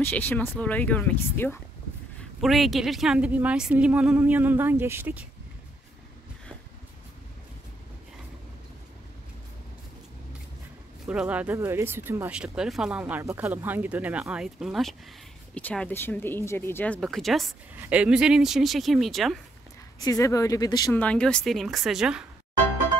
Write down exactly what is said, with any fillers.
Eşim asıl orayı görmek istiyor. Buraya gelirken de bir Mersin limanının yanından geçtik. Buralarda böyle sütun başlıkları falan var. Bakalım hangi döneme ait bunlar. İçeride şimdi inceleyeceğiz, bakacağız. E, müzenin içini çekemeyeceğim. Size böyle bir dışından göstereyim kısaca.